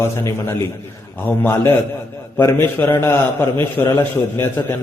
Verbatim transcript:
म्हणाली, अहो मालक, परमेश्वराला परमेश्वराला शोधण्याचा त्यांना